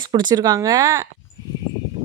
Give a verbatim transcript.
பிடிச்சிருக்காங்க.